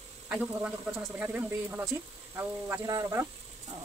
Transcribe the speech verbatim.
I hope भगवान कृपा समस्त बढ़िया थे मुझे भल अच्छी आज है रविवार